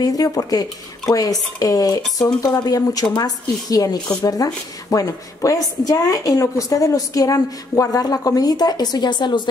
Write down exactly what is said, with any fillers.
vidrio porque pues eh, son todavía mucho más higiénicos, ¿verdad? Bueno, pues ya en lo que ustedes los quieran guardar la comidita, eso ya se los